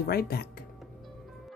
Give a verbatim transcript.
Right back.